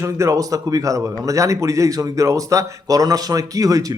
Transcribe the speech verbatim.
শ্রমিকদের অবস্থা খুবই খারাপ হবে। আমরা জানি পরিযায়ী শ্রমিকদের অবস্থা করোনার সময় কি হয়েছিল।